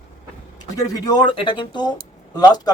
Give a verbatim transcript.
আজকের ভিডিওর এটা কিন্তু লাস্ট